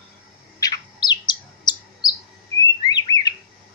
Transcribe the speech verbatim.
(no speech)